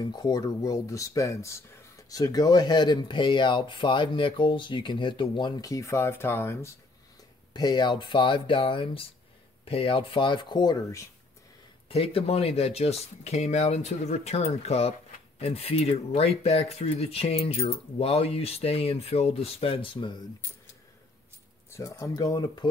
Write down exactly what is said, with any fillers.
quarter will dispense. So go ahead and pay out five nickels. You can hit the one key five times. Pay out five dimes. Pay out five quarters. Take the money that just came out into the return cup and feed it right back through the changer while you stay in fill dispense mode. So I'm going to put